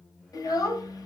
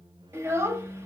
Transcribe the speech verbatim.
No.